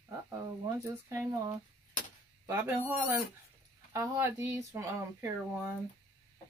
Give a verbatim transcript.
Uh-oh, one just came off. But I've been hauling, I hauled these from um, Pier one.